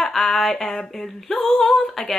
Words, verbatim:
I am in love again.